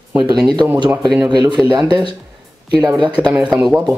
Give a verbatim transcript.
muy pequeñito, mucho más pequeño que el Luffy el de antes, y la verdad es que también está muy guapo.